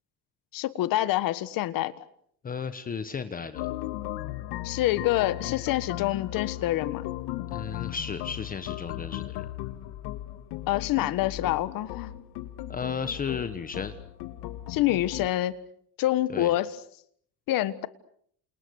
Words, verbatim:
是古代的还是现代的？呃，是现代的。是一个是现实中真实的人吗？嗯，是是现实中真实的人。呃，是男的是吧？我刚呃，是女生。是女生，中国对。现代